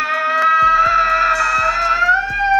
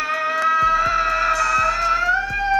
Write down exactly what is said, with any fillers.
(no speech)